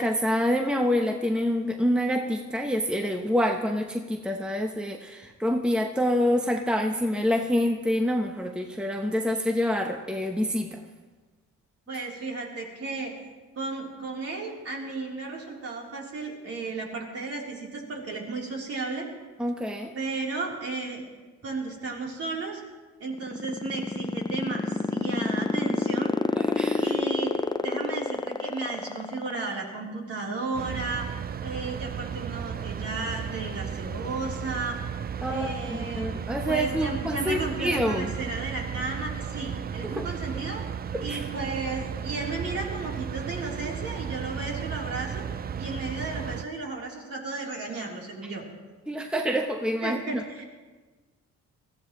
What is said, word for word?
casa de mi abuela tiene un- una gatica y así era igual cuando chiquita, ¿sabes? Eh, rompía todo, saltaba encima de la gente, no, mejor dicho, era un desastre llevar eh, visita. Pues fíjate que con, con él a mí me ha resultado fácil eh, la parte de las visitas porque él es muy sociable, Ok. pero eh, cuando estamos solos, entonces me exige demasiada atención y déjame decirte que me ha desconfigurado la computadora, eh, ya partí una botella de gaseosa, eh, Ay, o sea, es pues ya, un ya me rompió la consentido. cabecera de la cama, sí, él es un consentido y pues, y él me mira con ojitos de inocencia y yo lo beso y lo abrazo y en medio de los besos y los abrazos trato de regañarlo, según yo. Claro, me imagino.